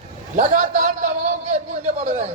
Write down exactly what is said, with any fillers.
लगातार दवाओं के मूल्य बढ़ रहे हैं।